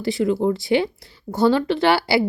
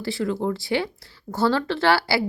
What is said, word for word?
হতে শুরু করছে। ঘনত্বটা এক